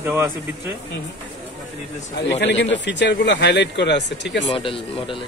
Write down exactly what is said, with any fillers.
দেওয়া আছে ভিতরে। এখানে কিন্তু ফিচার গুলো হাইলাইট করা আছে, ঠিক আছে? Model model